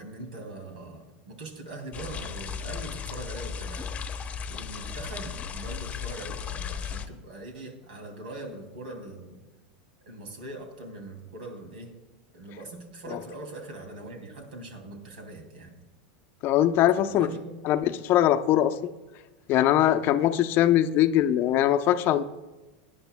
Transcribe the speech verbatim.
ان انت ماتشة الاهلي برضه الاهلي بتتفرج عليها والزمالك والمنتخب برضه بتتفرج عليها والزمالك عشان تبقى ايه على درايه بالكره المصريه اكتر من الكره الايه اللي بقى انت بتتفرج في الاول وفي الاخر على نوادي حتى مش على منتخبات يعني. طب انت عارف اصلا انا ما بقتش اتفرج على الكوره اصلا، يعني انا كان ماتش الشامبيونز ليج يعني ما اتفرجش على